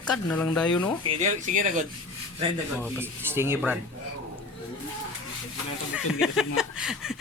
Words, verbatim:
Kad na lang dayo no. Okay, sige na good. Renda good. Oh, stingy brand.